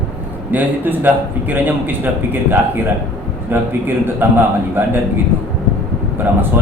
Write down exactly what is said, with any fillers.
Dia itu sudah pikirannya mungkin sudah pikir ke akhirat, sudah pikir untuk tambah amal ibadat begitu. Para masalah